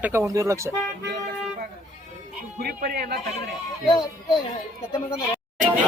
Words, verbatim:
ಟಕ ಒಂದೂವರೆ ಲಕ್ಷ ಕುರಿ ಪರಿ ಎಲ್ಲ ತೆಗೆದ್ರೆ